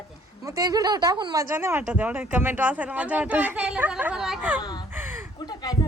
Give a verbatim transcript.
मग ते व्हिडिओ टाकून मजा नाही वाटत एवढं कमेंट वाचायला मजा वाटत कुठं काय